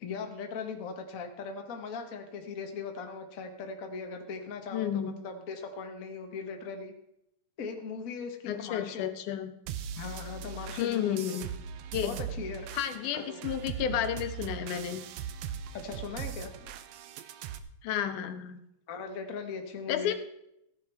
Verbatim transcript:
यार लिटरली बहुत अच्छा एक्टर है, मतलब मजाक से हटके सीरियसली बता रहा हूँ, अच्छा एक्टर है, कभी अगर देखना चाहो तो हम्म। मतलब डिसअपॉइंट नहीं होगी लिटरली। एक मूवी है इसकी द अच्छा अच्छा मार्शियन। अच्छा। हाँ हाँ, द मार्शियन हम्म मूवी है, हम्म। ये, बहुत अच्छी है। हाँ ये इस मूवी के बारे में सुना है मैंने। अच्छा, सुना है क्या? हाँ हाँ हाँ। हाँ लिटरली अच्छी मूवी वैसे है।